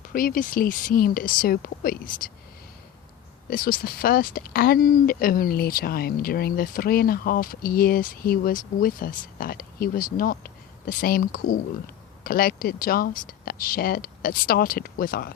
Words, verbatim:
previously seemed so poised. This was the first and only time during the three and a half years he was with us that he was not the same cool, collected Jost that shared, that started with us.